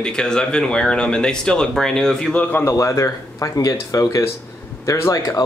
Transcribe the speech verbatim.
because I've been wearing them and they still look brand new. If you look on the leather, if I can get to focus, there's like a